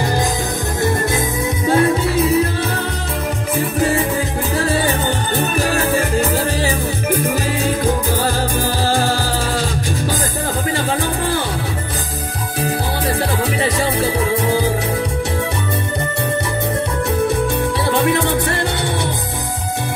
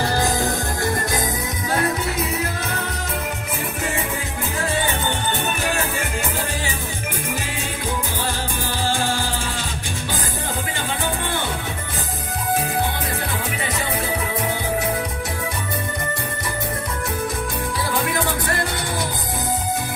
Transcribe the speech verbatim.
Vino Marcelo.